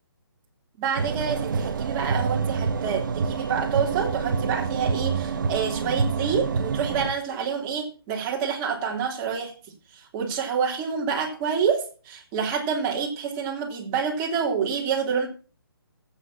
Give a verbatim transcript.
بعد كده يا ستي هتجيبي بقى، هو انت هتجيبي بقى طاسه تحطي بقى فيها ايه، آه شويه زيت، وتروحي بقى نازله عليهم ايه بالحاجات اللي احنا قطعناها شرايح دي، وتشوحيهم بقى كويس لحد ما ايه تحسي ان هم بيتبلوا كده وايه بياخدوا لون